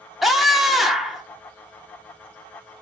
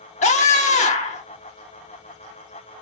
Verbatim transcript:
Ah!